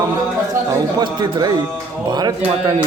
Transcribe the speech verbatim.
ઉપસ્થિત રહી ભારત માતાની